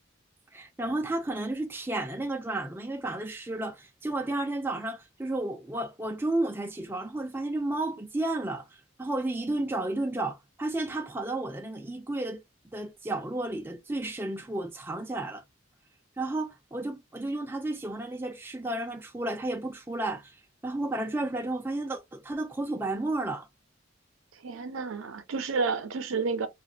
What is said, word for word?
然后他可能就是舔的那个爪子嘛，因为爪子湿了。结果第二天早上，就是我我我中午才起床，然后我就发现这猫不见了，然后我就一顿找一顿找，发现它跑到我的那个衣柜的的角落里的最深处藏起来了。然后我就我就用它最喜欢的那些吃的让它出来，它也不出来。然后我把它拽出来之后，发现它的它的口吐白沫了。天呐，就是就是那个